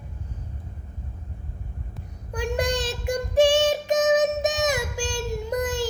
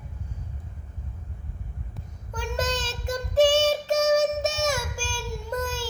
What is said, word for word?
உண்மையக்கம் தீர்க்க வந்த பெண்மை